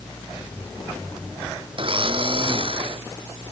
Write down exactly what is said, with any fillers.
(no speech)